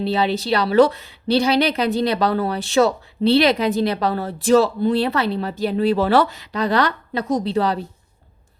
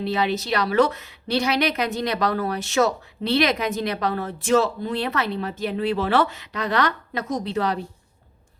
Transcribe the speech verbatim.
နေရာတွေရှိတာမလို့နေထိုင်တဲ့ခန်းကြီးနဲ့ပေါင်းတော့ရှော့နီးတဲ့ခန်းကြီးနဲ့ပေါင်းတော့ကြော့မူရင်းဖိုင်နေမှာပြန်နှွေးပေါ့နော်ဒါကနှစ်ခုပြီးသွားပြီ